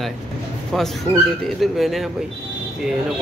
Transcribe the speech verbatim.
Fast food itu itu mana apa?